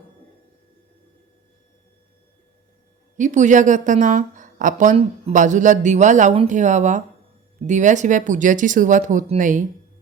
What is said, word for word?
ही पूजा करताना आपण बाजूला दिवा लावून ठेवावा. दिव्याशिवाय पूजेची सुरुवात होत नाही.